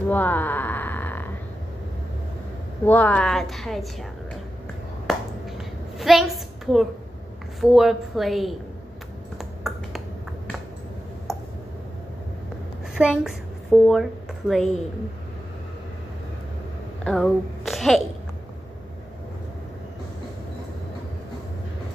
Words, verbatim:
哇哇，太强了 ！Thanks for for playing. Thanks for playing. Okay.